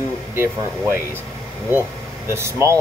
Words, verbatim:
different ways. One, the small